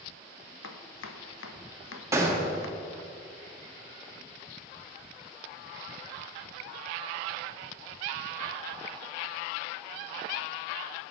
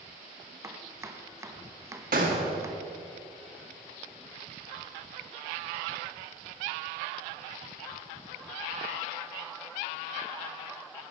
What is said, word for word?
(no speech)